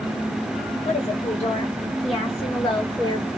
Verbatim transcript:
What is it, Theodora? he asked in a low, clear